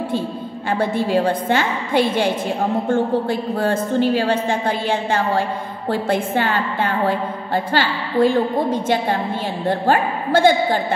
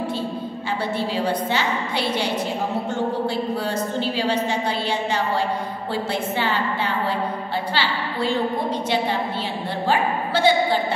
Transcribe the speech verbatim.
થી આ બધી વ્યવસ્થા થઈ જાય છે। અમુક લોકો કંઈક વસ્તુની વ્યવસ્થા કરી આપતા હોય, કોઈ પૈસા આપતા હોય અથવા કોઈ લોકો બીજા કામની અંદર પણ મદદ કરતા